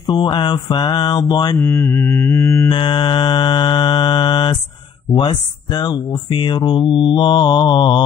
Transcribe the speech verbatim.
أفاض الناس واستغفروا الله